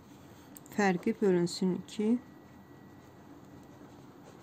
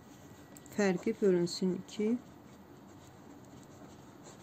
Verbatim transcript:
Fərqi bölünsün iki.